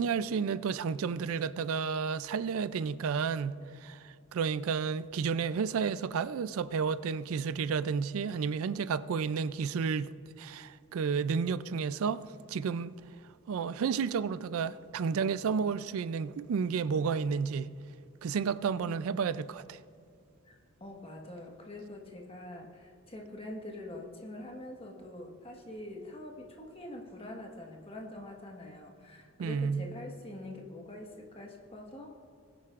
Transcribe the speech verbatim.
할 수 있는 또 장점들을 갖다가 살려야 되니까, 그러니까 기존의 회사에서 가서 배웠던 기술이라든지 아니면 현재 갖고 있는 기술 그 능력 중에서 지금 어 현실적으로다가 당장에 써먹을 수 있는 게 뭐가 있는지 그 생각도 한번은 해봐야 될 것 같아. 어 맞아요. 그래서 제가 제 브랜드를 런칭을 하면서도 사실 사업이 초기에는 불안하잖아요. 불안정하잖아요. 그래서 음. 제가 할 수 있는 게 뭐가 있을까 싶어서